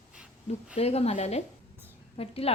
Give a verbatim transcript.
दुखतोय का मला लय? पट्टी लाव.